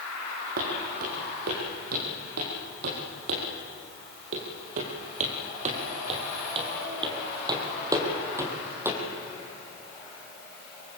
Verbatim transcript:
(no speech)